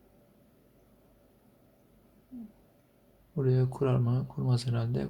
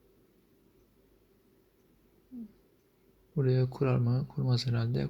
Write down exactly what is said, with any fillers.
Buraya kurar mı? Kurmaz herhalde.